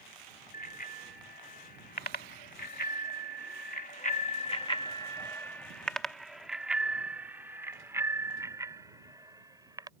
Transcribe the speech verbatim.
(no speech)